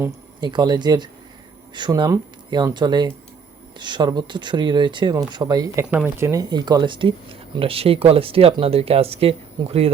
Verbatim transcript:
এই কলেজের সুনাম এই অঞ্চলে সর্বত্র ছড়িয়ে রয়েছে এবং সবাই এক নামে চেনে এই কলেজটি। আমরা সেই কলেজটি আপনাদেরকে আজকে ঘুরিয়ে